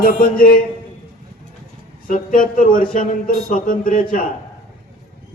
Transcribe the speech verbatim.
आपण जे सत्याहत्तर वर्षानंतर स्वातंत्र्याच्या